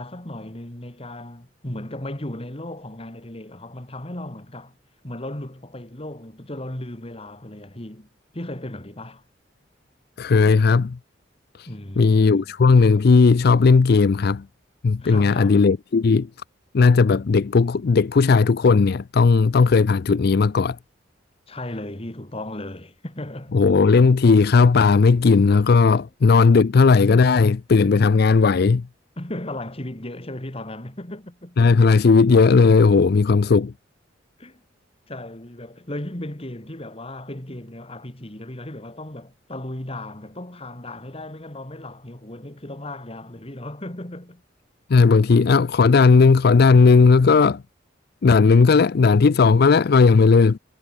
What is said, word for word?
สักหน่อยหนึ่งในการเหมือนกับมาอยู่ในโลกของงานอดิเรกอะครับมันทำให้เราเหมือนกับเหมือนเราหลุดออกไปอีกโลกหนึ่งจนเราลืมเวลาไปเลยอะพี่พี่เคยเป็นแบบนี้ปะเคยครับอืมีอยู่มช่วงหนึ่งที่ชอบเล่นเกมครับคเป็นงานอดิรับเรกที่น่าจะแบบเด็กผู้เด็กผู้ชายทุกคนเนี่ยต้องต้องเคยผ่านจุดนี้มาก่อนใช่เลยพี่ถูกต้องเลย โอ้โหเล่นทีข้าวปลาไม่กินแล้วก็นอนดึกเท่าไหร่ก็ได้ตื่นไปทำงานไหว พลังชีวิตเยอะใช่ไหมพี่ตอนนั้น ได้พลังชีวิตเยอะเลยโอ้โหมีความสุขใช่มีแบบแล้วยิ่งเป็นเกมที่แบบว่าเป็นเกมแนว อาร์ พี จี นะพี่เราที่แบบว่าต้องแบบตะลุยด่านแบบต้องผ่านด่านให้ได้ไม่งั้นนอนไม่หลับเนี่ยโหนี่คือต้องลากยาวเลยพี่เนาะ ได้บางทีอ้าวขอด่านหนึ่งขอด่านหนึ่งแล้วก็ด่านหนึ่งก็แล้วด่านที่สองก็แล้วก็ยังไม่เลิก